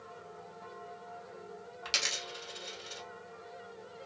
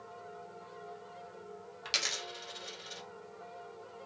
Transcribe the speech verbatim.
(no speech)